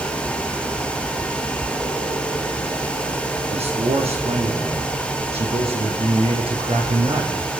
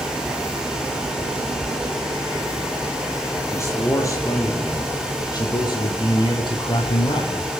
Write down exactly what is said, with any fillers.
This war swindle. So basically being able to crack a nut.